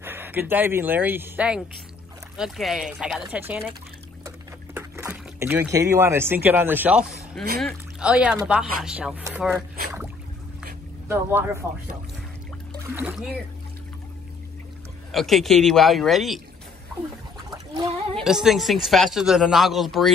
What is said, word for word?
Good diving, Larry. Thanks. Okay, I got the Titanic. And you and Katie want to sink it on the shelf? Mm-hmm. Oh yeah, on the Baja shelf for the waterfall shelf. Here. Okay, Katie, wow, you ready? Yeah. This thing sinks faster than a Noggles burrito.